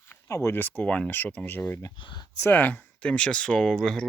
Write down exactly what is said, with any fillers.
або дискування, що там вже вийде. Це тимчасово вигружається.